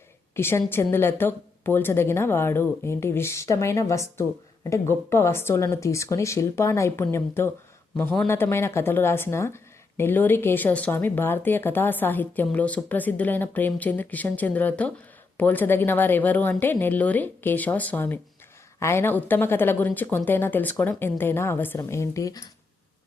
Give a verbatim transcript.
కిషన్ చందులతో పోల్చదగిన వాడు. ఏంటి? విశిష్టమైన వస్తువు అంటే గొప్ప వస్తువులను తీసుకుని శిల్పా నైపుణ్యంతో మహోన్నతమైన కథలు రాసిన నెల్లూరి కేశవస్వామి భారతీయ కథా సాహిత్యంలో సుప్రసిద్ధులైన ప్రేమ్చంద్, కిషన్ చంద్రులతో పోల్చదగిన వారు ఎవరు అంటే నెల్లూరి కేశవస్వామి. ఆయన ఉత్తమ కథల గురించి కొంతైనా తెలుసుకోవడం ఎంతైనా అవసరం. ఏంటి?